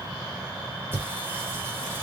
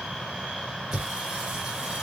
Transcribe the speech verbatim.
(no speech)